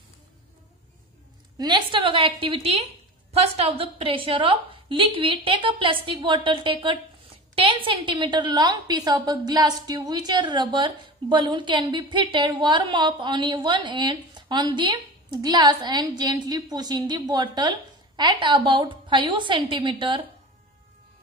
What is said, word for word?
Next बघा activity first of the pressure of liquid. Take a plastic bottle, take a ten centimeter long piece of a glass tube which a rubber balloon can be fitted. Warm up on one end on the glass and gently push in the bottle at about five centimeter.